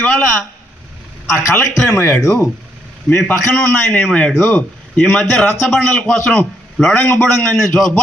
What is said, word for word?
ఇవాళ ఆ కలెక్టర్ ఏమయ్యాడు, మీ పక్కన ఉన్న ఆయన ఏమయ్యాడు, ఈ మధ్య రచ్చబండల కోసం లొడంగ బుడంగని